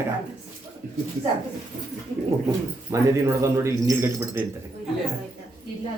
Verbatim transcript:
ಮನೆದಿ ನೋಡೋದ ನೋಡಿ ನೀರು ಗಟ್ಟಿಬಿಟ್ಟಿದೆ ಅಂತಾರೆ.